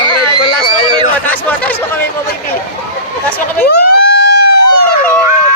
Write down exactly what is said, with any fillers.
Taas mo kami mo, taas mo, taas mo kami mo, baby. Taas mo kami mo.